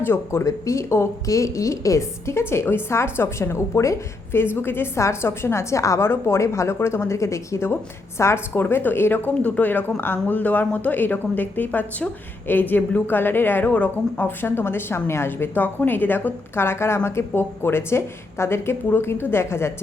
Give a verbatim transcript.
যোগ করবে, পি ও কে E S, ঠিক আছে। ওই সার্চ অপশানে উপরে ফেসবুকে যে সার্চ অপশান আছে, আবারও পরে ভালো করে তোমাদেরকে দেখিয়ে দেবো, সার্চ করবে। তো এরকম দুটো এরকম আঙুল দেওয়ার মতো এইরকম দেখতেই পাচ্ছ, এই যে ব্লু কালারের অ্যারো ওরকম অপশান তোমাদের সামনে আসবে। তখন এই যে দেখো কারা কারা আমাকে পোক করেছে তাদেরকে পুরো কিন্তু দেখা যাচ্ছে।